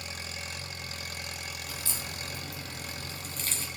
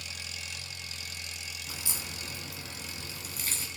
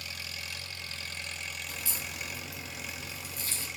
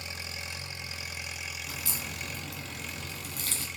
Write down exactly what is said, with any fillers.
(no speech)